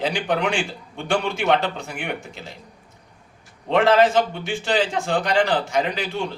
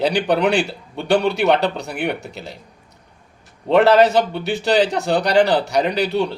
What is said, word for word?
यांनी परभणीत बुद्धमूर्ती वाटप प्रसंगी व्यक्त केलं आहे। वर्ल्ड अलायन्स ऑफ बुद्धिस्ट यांच्या सहकार्यानं थायलंड येथून